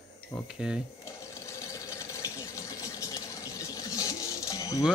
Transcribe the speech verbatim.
Okay.